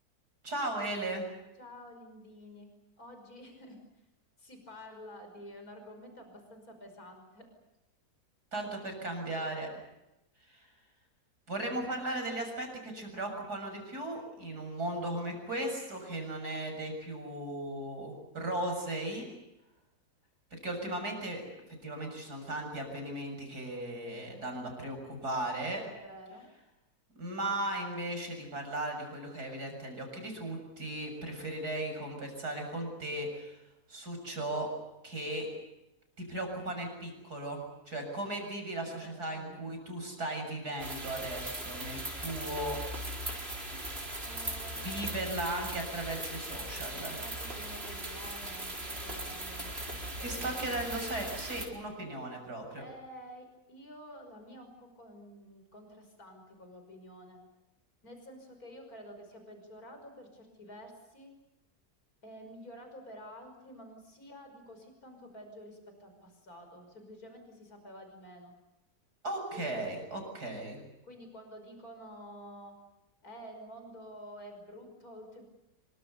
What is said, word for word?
Ciao Ele, Ciao Lindini, oggi si parla di un argomento abbastanza pesante. tanto per cambiare. Vorremmo parlare degli aspetti che ci preoccupano di più in un mondo come questo, che non è dei più rosei, perché ultimamente effettivamente ci sono tanti avvenimenti che danno da preoccupare, Vero? ma invece di parlare di quello che è evidente agli occhi di tutti, preferirei conversare con te su ciò che ti preoccupa nel piccolo, cioè come vivi la società in cui tu stai vivendo adesso, nel tuo viverla anche attraverso i social. Intanto ti devo dire no, non, Ti ehm, sto chiedendo se, sì, un'opinione proprio. eh, io la mia è un po' con- contrastante come opinione, nel senso che io credo che sia peggiorato per certi versi e migliorato per altri, ma non sia di così tanto peggio rispetto al passato, semplicemente si sapeva di meno. Ok, ok. Quindi quando dicono eh, il mondo è brutto,